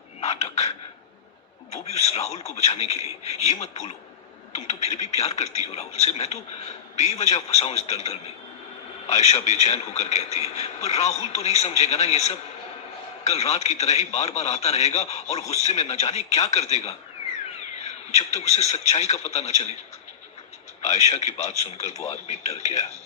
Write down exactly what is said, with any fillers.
नाटक, वो भी उस राहुल को बचाने के लिए। ये मत भूलो, तुम तो फिर भी प्यार करती हो राहुल से। मैं तो बेवजह फंसा हूं इस दलदल में। आयशा बेचैन होकर कहती है, पर राहुल तो नहीं समझेगा ना ये सब। कल रात की तरह ही बार बार आता रहेगा और गुस्से में न जाने क्या कर देगा जब तक उसे सच्चाई का पता न चले। आयशा की बात सुनकर वो आदमी डर गया।